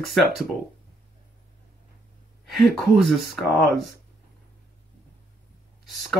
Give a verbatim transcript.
acceptable. It causes scars. Scars.